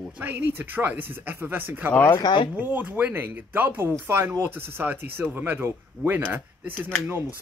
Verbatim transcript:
Mate, you need to try it. This is effervescent carbonation. Oh, okay. Award-winning, double Fine Water Society silver medal winner. This is no normal